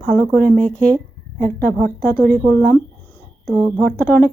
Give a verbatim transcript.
ভালো করে মেখে একটা ভর্তা তৈরি করলাম। তো ভর্তাটা অনেক